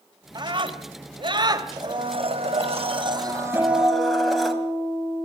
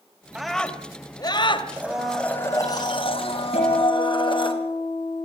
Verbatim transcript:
(no speech)